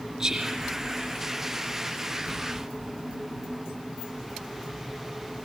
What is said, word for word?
Gee.